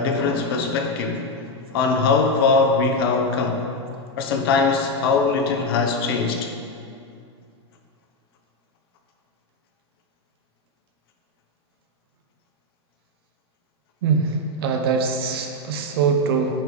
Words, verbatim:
different perspective on how far we have come, or sometimes how little has changed. Uh, that's so true.